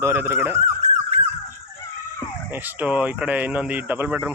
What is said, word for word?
Door ಎದುರುಗಡೆ. Next ಈ ಕಡೆ ಇನ್ನೊಂದು ಈ ಡಬಲ್ ಬೆಡ್ರೂಮ್